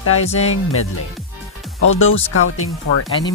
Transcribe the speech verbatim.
prioritizing mid lane. Although scouting for enemy